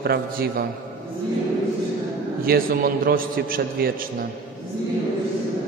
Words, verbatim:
prawdziwa, Jezu mądrości przedwieczna,